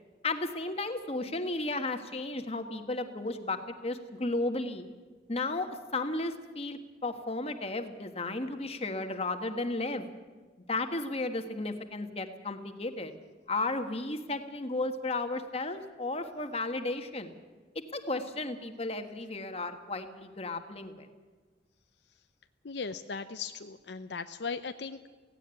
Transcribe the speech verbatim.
At the same time, social media has changed how people approach bucket lists globally. Now, some lists feel performative, designed to be shared rather than lived. That is where the significance gets complicated. Are we setting goals for ourselves or for validation? It's a question people everywhere are quietly grappling with. Yes, that is true. And that's why I think